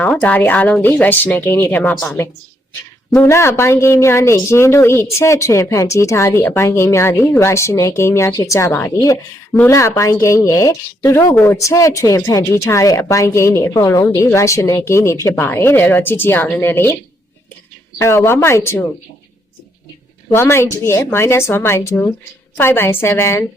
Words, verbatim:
နော်ဒါတွေအားလုံးဒီ rational gain တွေထဲမှာပါမယ်မူလအပိုင်းကိန်းများနဲ့ရင်းတို့ဤချက်ထွင်ဖန်တီးထားသည့်အပိုင်းကိန်းများသည် rational gain များဖြစ်ကြပါသည်မူလအပိုင်းကိန်းရဲ့သူတို့ကိုချက်ထွင်ဖန်တီးထားတဲ့အပိုင်းကိန်းတွေအကုန်လုံးဒီ rational gain တွေဖြစ်ပါတယ်တဲ့အဲ့တော့ကြည့်ကြည့်အောင်နည်းနည်းလေးအဲ့တော့one by two one by two ရဲ့ minus one by two five by seven